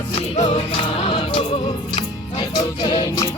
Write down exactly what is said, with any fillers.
নিব মাগো এত যে নিব